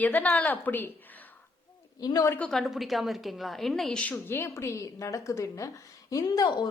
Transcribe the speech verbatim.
எதனால அப்படி இன்ன வரைக்கும் கண்டுபிடிக்காம இருக்கீங்களா? என்ன இஷ்யூ, ஏன் இப்படி நடக்குதுன்னு இந்த ஒரு